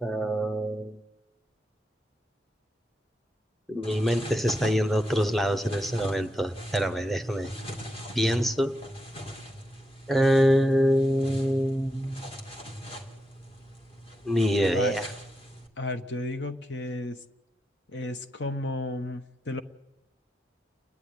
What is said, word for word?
Ah, mi mente se está yendo a otros lados en este momento. Espérame, déjame. Pienso. Ah, ni A ver, idea. a ver, yo digo que es, es como, te lo